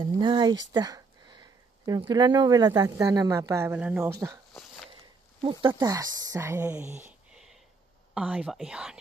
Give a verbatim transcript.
Näistä. Kyllä ne on vielä taitaa nämä päivällä nousta. Mutta tässä hei. Aivan ihani.